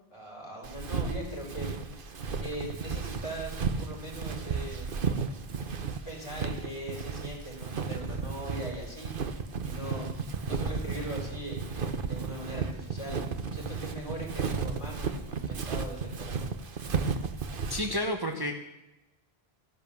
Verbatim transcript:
a, a una novia, creo que, que necesitan por lo menos eh, pensar en qué se siente, ¿no? Tener una novia y así, y no, no solo escribirlo así de una manera artificial. Siento que es mejor escribirlo más pensado desde el corazón. Sí, claro, porque